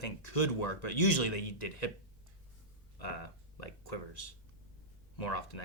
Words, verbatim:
thing could work, but usually they did hip uh, like quivers more often than